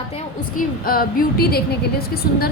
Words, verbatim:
आते हैं उसकी ब्यूटी देखने के लिए, उसकी सुंदर